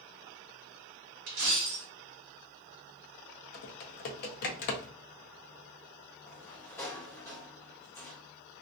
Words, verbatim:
(no speech)